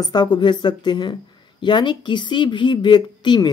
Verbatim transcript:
संस्था को भेज सकते हैं। यानी किसी भी व्यक्ति में